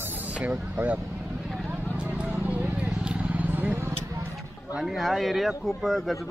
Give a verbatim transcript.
आणि हा एरिया खूप गजबज